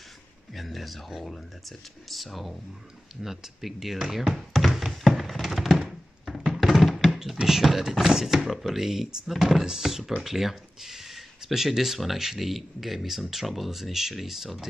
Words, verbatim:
and there's a hole, and that's it. So not a big deal here. Just be sure that it sits properly. It's not always super clear, especially this one actually gave me some troubles initially, so this